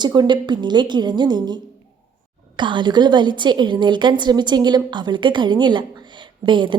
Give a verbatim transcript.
കൊണ്ട് പിന്നിലേക്ക് ഇഴഞ്ഞു നീങ്ങി. കാലുകൾ വലിച്ച് എഴുന്നേൽക്കാൻ ശ്രമിച്ചെങ്കിലും അവൾക്ക് കഴിഞ്ഞില്ല. വേദന